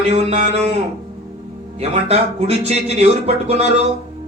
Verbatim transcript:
ఉన్నాను. ఏమంట? కుడి చేతిని ఎవరు పట్టుకున్నారు?